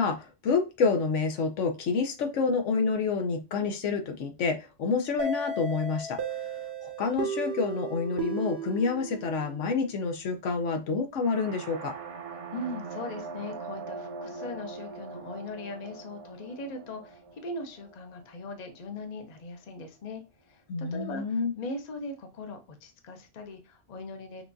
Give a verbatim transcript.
あ、仏教の瞑想とキリスト教のお祈りを日課にしてると聞いて面白いなと思いました。他の宗教のお祈りも組み合わせたら毎日の習慣はどう変わるんでしょうか？うん、そうですね。こういった複数の宗教のお祈りや瞑想を取り入れると、日々の習慣が多様で柔軟になりやすいんですね。うー例えば、ん。瞑想で心を落ち着かせたり、お祈りで